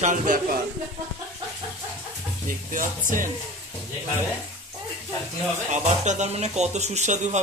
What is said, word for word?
বিশাল ব্যাপার দেখতে পাচ্ছেন খাবারটা তার মানে কত সুস্বাদু